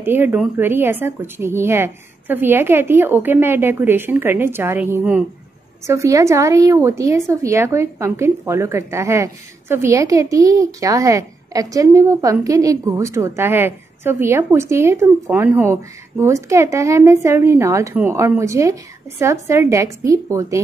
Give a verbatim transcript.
कहती है don't worry, ऐसा कुछ नहीं है। सोफिया कहती है ओके मैं डेकोरेशन करने जा रही हूँ। सोफिया जा रही होती है, सोफिया को एक पम्पकिन फॉलो करता है। सोफिया कहती है ये क्या है? एक्चुअल में वो पम्पकिन एक घोस्ट होता है। सोफिया पूछती है तुम कौन हो? घोस्ट कहता है मैं सर रिनाल्ड हूँ और मुझे सब सर डेक्स भी बोलते हैं।